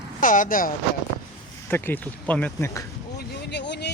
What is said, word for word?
Так, да, да. Такий тут пам'ятник.